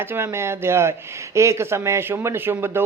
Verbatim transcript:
पांचवा में अध्याय। एक समय शुंभ शुंभ दो